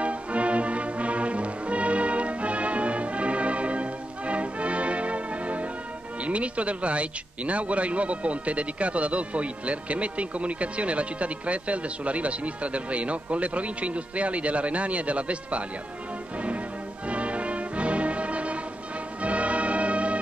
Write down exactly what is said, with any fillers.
Il ministro del Reich inaugura il nuovo ponte dedicato ad Adolfo Hitler che mette in comunicazione la città di Krefeld sulla riva sinistra del Reno con le province industriali della Renania e della Westfalia.